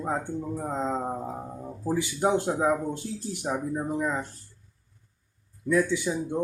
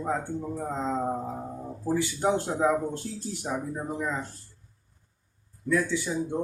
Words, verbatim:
Ating mga pulis daw sa Davao City, sabi ng mga netizen doon,